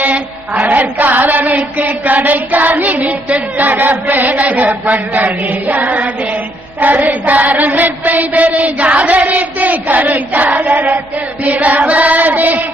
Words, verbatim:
அடற்காரனுக்கு கடைக்காலி விட்டு தகப்பேடகப்பட்டடியாதே கருக்காரணத்தை பெரு ஜாதரித்து கருக்காதரத்தில் பிறவாதே